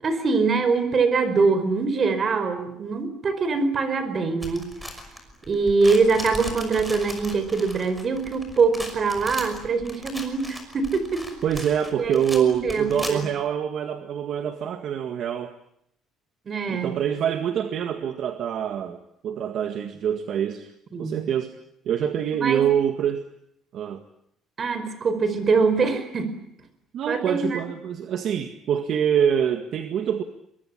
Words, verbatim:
Assim, né, o empregador, no geral, não tá querendo pagar bem, né? E eles acabam contratando a gente aqui do Brasil, que o pouco pra lá, pra gente é muito. Pois é, porque é o, o dólar real é uma, moeda, é uma moeda fraca, né? O real. É. Então pra eles vale muito a pena contratar, contratar gente de outros países, com certeza. Eu já peguei. Mas... Eu... Ah. ah, desculpa te interromper. Não, pode, pode assim, porque tem muita